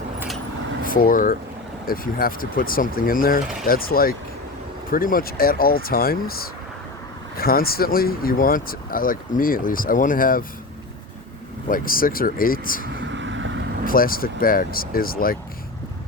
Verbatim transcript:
for if you have to put something in there. That's like pretty much at all times, constantly. You want, I like me at least, I want to have like six or eight plastic bags is like